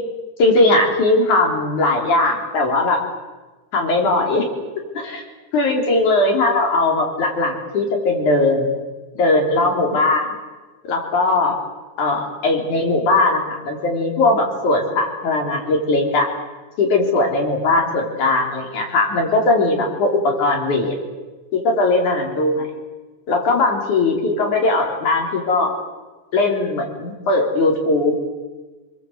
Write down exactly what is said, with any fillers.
จริงๆอ่ะพี่ทำหลายอย่างแต่ว่าแบบทำไม่บ่อยคือจริงๆเลยถ้าเราเอาแบบหลักๆที่จะเป็นเดินเดินรอบหมู่บ้านแล้วก็เอ่อไอในหมู่บ้านนะคะมันจะมีพวกแบบสวนสาธารณะเล็กๆอ่ะที่เป็นสวนในหมู่บ้านส่วนกลางอะไรเงี้ยค่ะมันก็จะมีแบบพวกอุปกรณ์เวทพี่ก็จะเล่นอันนั้นด้วยแล้วก็บางทีพี่ก็ไม่ได้ออกจากบ้านพี่ก็เล่นเหมือนเปิด YouTube